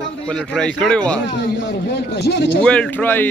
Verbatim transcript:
पहले ट्राई करो well try